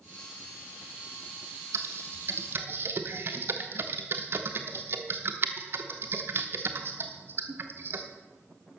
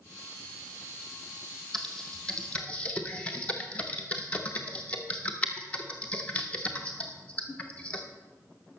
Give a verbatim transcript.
(no speech)